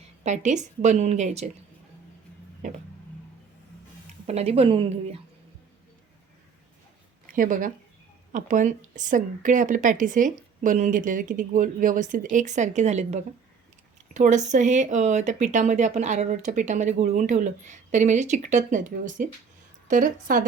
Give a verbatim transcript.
Patties बनवून घ्यायचे आहेत. हे बघा, आपण आधी बनवून घेऊया. हे बघा, आपण सगळे आपले पॅटीस हे बनवून घेतलेले, किती गोल व्यवस्थित एकसारखे झालेत बघा. थोडंसं हे त्या पिठामध्ये आपण अरारोटच्या पिठामध्ये घोळवून ठेवलं तरी म्हणजे चिकटत नाहीत व्यवस्थित. तर साधारण